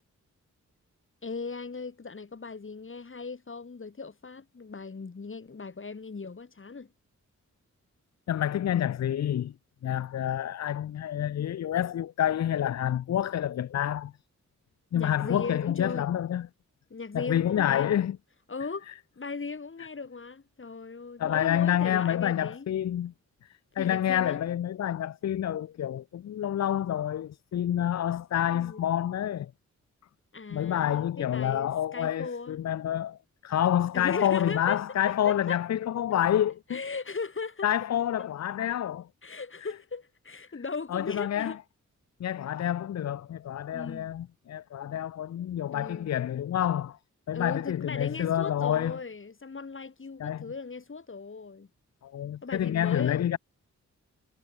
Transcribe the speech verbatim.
Ê anh ơi, dạo này có bài gì nghe hay không? Giới thiệu phát bài nghe bài của em nghe nhiều quá chán rồi. Nhưng mày thích nghe nhạc gì? Nhạc ờ, Anh hay là u ét, u ca hay là Hàn Quốc hay là Việt Nam? Nhưng mà Nhạc Hàn gì Quốc thì em anh cũng không biết chơi, lắm đâu nhá. nhạc gì Nhạc gì em cũng cũng nhảy. nghe. Ừ, bài gì em cũng nghe được mà. Trời ơi, Dạo này mỗi anh mỗi đang thể nghe loại mấy bài bài nhạc tí. phim. Anh Nhạc đang nghe phim lại á. mấy mấy bài nhạc phim ở kiểu cũng lâu lâu rồi. Phim uh, A Star Is Born đấy. À, Mấy bài như cái kiểu là bài Always Skyfall á. Remember. Không, Skyfall thì má. Skyfall là nhạc phim không không vậy. Skyfall là của Adele. Đâu có Ờ nhưng mà biết đâu. nghe nghe của Adele cũng được, nghe của Adele đi Ừ. em. Nghe của Adele có nhiều bài kinh Ừ. điển rồi đúng không? Mấy bài Ừ, đấy thì thì cái từ bài đấy ngày nghe xưa suốt rồi. rồi. Someone Like You các Cái thứ là nghe suốt rồi. ờ, Có bài thế thì gì nghe thử mới Lady không? Gaga.